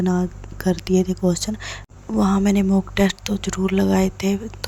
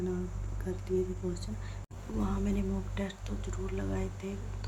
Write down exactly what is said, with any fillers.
बना कर दिए थे क्वेश्चन। वहाँ मैंने मॉक टेस्ट तो ज़रूर लगाए थे, तो